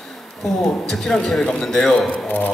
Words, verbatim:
뭐 특별한 계획 없는데요. 어,